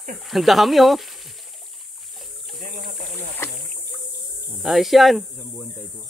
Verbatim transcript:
Ang dami oh. Ayos yan. Isang buwan tayo ito.